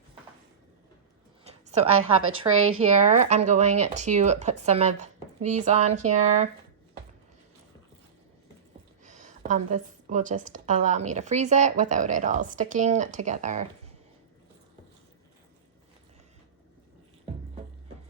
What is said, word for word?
So I have a tray here. I'm going to put some of these on here. Um, this will just allow me to freeze it without it all sticking together.